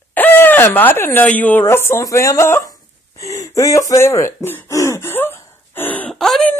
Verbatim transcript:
Damn, I didn't know you were a wrestling fan though. Who your favorite? I didn't